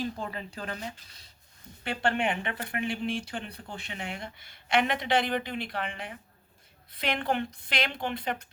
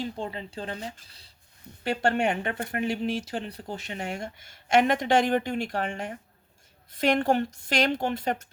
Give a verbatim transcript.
Important theorem है, paper में hundred percent Leibniz theorem से क्वेश्चन आएगा। एनथ डेरिवेटिव निकालना है, फेम फेम कॉन्सेप्ट